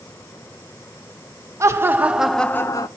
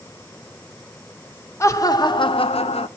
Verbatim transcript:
(no speech)